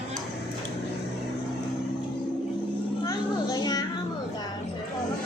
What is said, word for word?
ห้าหมื่นกับยาห้าหมื่นกับ